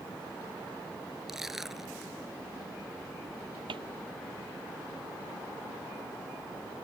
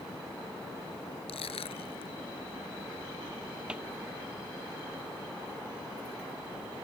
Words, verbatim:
(no speech)